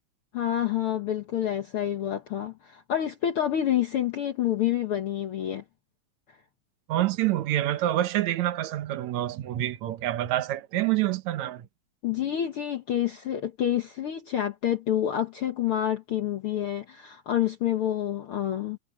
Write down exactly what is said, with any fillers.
हाँ हाँ, बिल्कुल ऐसा ही हुआ था। और इस पे तो अभी रिसेंटली एक मूवी भी बनी हुई है। कौन सी मूवी है? मैं तो अवश्य देखना पसंद करूंगा उस मूवी को। क्या बता सकते हैं मुझे उसका नाम? जी जी, case Kesari chapter two, Akshay Kumar की मूवी है। और उसमें वो